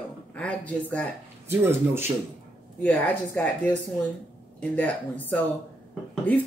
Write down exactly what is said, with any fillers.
I just got... Zero is no sugar. Yeah, I just got this one and that one. So these